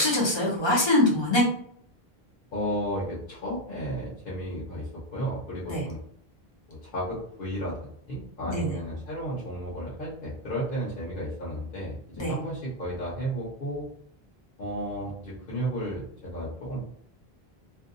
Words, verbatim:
없으셨어요? 그거 하시는 동안에? 어 이게 처음에 재미가 있었고요. 그리고 네. 좀 뭐 자극 부위라든지 아니면 네네. 새로운 종목을 할 때 그럴 때는 재미가 있었는데 이제 한 네. 번씩 거의 다 해보고 어 이제 근육을 제가 조금